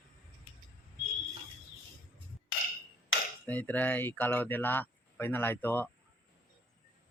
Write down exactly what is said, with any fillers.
ಸ್ನೇಹಿತರೆ, ಈ ಕಾಲಾವಧಿ ಎಲ್ಲ ಫೈನಲ್ ಆಯಿತು.